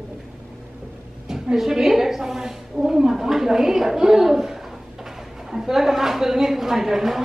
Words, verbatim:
It should be there somewhere. Oh my god, right? I feel like I'm not filling it with my journal.